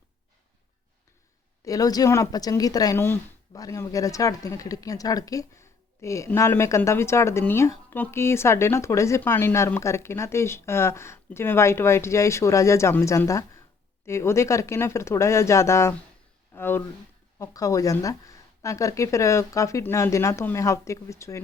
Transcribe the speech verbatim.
ਤੇ ਲਓ ਜੀ ਹੁਣ ਆਪਾਂ ਚੰਗੀ ਤਰ੍ਹਾਂ ਇਹਨੂੰ ਬਾਰੀਆਂ ਵਗੈਰਾ ਝਾੜਦੀਆਂ, ਖਿੜਕੀਆਂ ਝਾੜ ਕੇ ਤੇ ਨਾਲ ਮੈਂ ਕੰਧਾਂ ਵੀ ਝਾੜ ਦਿੰਨੀ ਆ, ਕਿਉਂਕਿ ਸਾਡੇ ਨਾ ਥੋੜੇ ਜਿਹੇ ਪਾਣੀ ਨਰਮ ਕਰਕੇ ਨਾ ਤੇ ਜਿਵੇਂ ਵਾਈਟ ਵਾਈਟ ਜਿਹਾ ਸ਼ੋਰਾ ਜਿਹਾ ਜੰਮ ਜਾਂਦਾ ਤੇ ਉਹਦੇ ਕਰਕੇ ਨਾ ਫਿਰ ਥੋੜਾ ਜਿਹਾ ਜ਼ਿਆਦਾ ਔਖਾ ਹੋ ਜਾਂਦਾ, ਤਾਂ ਕਰਕੇ ਫਿਰ ਕਾਫੀ ਦਿਨਾਂ ਤੋਂ ਮੈਂ ਹਫ਼ਤੇ ਕੁ ਵਿੱਚੋਂ